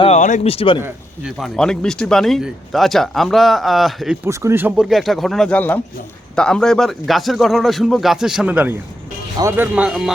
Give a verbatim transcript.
হ্যাঁ, অনেক মিষ্টি পানি, অনেক মিষ্টি পানি। তা আচ্ছা, আমরা এই পুষ্কুনি সম্পর্কে একটা ঘটনা জানলাম, তা আমরা এবার গাছের ঘটনাটা শুনবো গাছের সামনে দাঁড়িয়ে। আমাদের